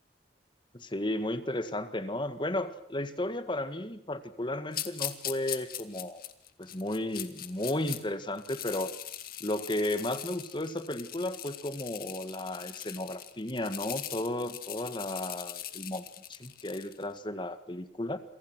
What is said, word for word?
Sí, muy interesante, ¿no? Bueno, la historia para mí particularmente no fue como, pues muy, muy interesante, pero lo que más me gustó de esa película fue como la escenografía, ¿no? Todo, toda la, el montaje que hay detrás de la película.